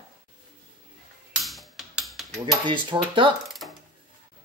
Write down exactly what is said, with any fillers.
We'll get these torqued up.